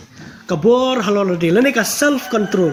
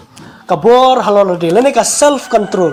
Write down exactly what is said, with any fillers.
kabor halol de lani ka self control